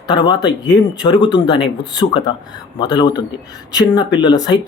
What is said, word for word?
తర్వాత ఏం జరుగుతుందనే ఉత్సుకత మొదలవుతుంది. చిన్న పిల్లల సైతం